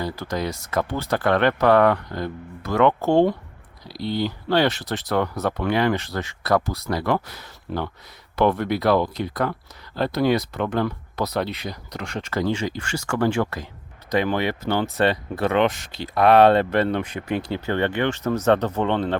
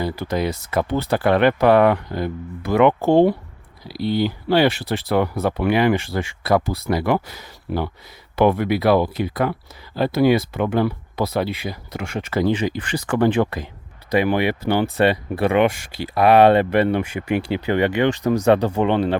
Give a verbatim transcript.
Tutaj jest kapusta, kalarepa, brokuł i no jeszcze coś, co zapomniałem, jeszcze coś kapustnego. No, powybiegało kilka, ale to nie jest problem. Posadzi się troszeczkę niżej i wszystko będzie ok. Tutaj moje pnące groszki, ale będą się pięknie piął. Jak ja już jestem zadowolony, nawet